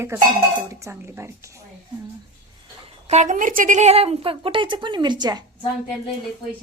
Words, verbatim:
एकच आणली तेवढी चांगली बारकी. का ग मिरच्या दिल्या ह्याला कुठायचं कोणी मिरच्या? सांग त्यांना पैसे